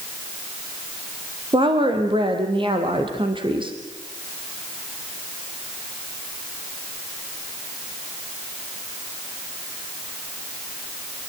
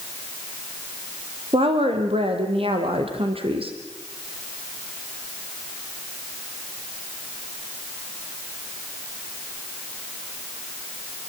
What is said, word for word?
Flour and bread in the Allied countries.